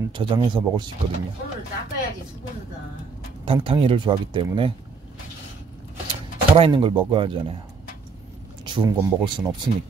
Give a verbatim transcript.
저장해서 먹을 수 있거든요. 손을 닦아야지 수분이다. 당탕이를 좋아하기 때문에 살아있는 걸 먹어야 하잖아요. 죽은 건 먹을 수는 없으니까.